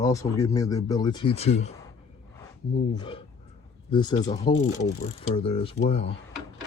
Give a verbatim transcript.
Also give me the ability to move this as a whole over further as well.